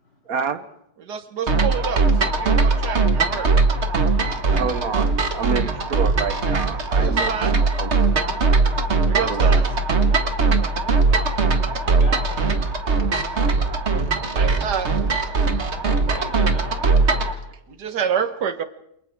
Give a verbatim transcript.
Huh? Let's, let's pull it up. Hold on. I'm in the store right now. I am fine. We just had an earthquake up.